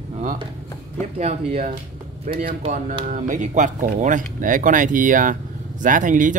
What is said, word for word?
Đó. Tiếp theo thì bên em còn mấy cái quạt cổ này. Đấy, con này thì giá thanh lý cho